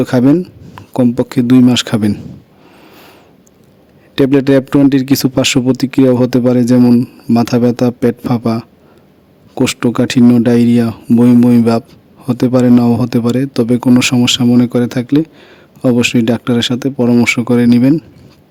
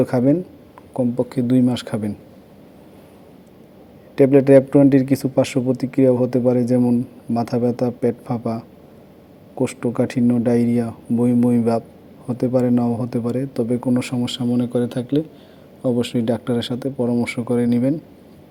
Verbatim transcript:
খাবেন, কমপক্ষে দুই মাস খাবেন। ট্যাবলেট এফ টোয়েন্টির কিছু পার্শ্ব প্রতিক্রিয়া হতে পারে, যেমন মাথা ব্যথা, পেট ফাঁপা, কোষ্ঠকাঠিন্য, ডায়রিয়া, বমি বমি ভাব হতে পারে, নাও হতে পারে। তবে কোনো সমস্যা মনে করে থাকলে অবশ্যই ডাক্তারের সাথে পরামর্শ করে নেবেন।